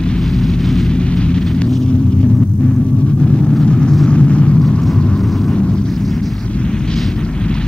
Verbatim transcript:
(no speech)